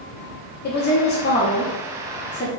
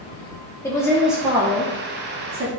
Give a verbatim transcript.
It was in this follow, said